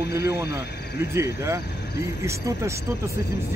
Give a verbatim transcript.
миллиона людей, да, и, и что-то что-то с этим сделать.